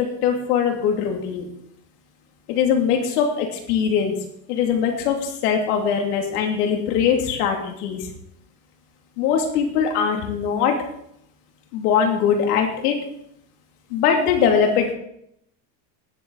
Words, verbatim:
effective for a good routine. It is a mix of experience, it is a mix of self awareness and deliberate strategies. Most people are not born good at it, but they develop it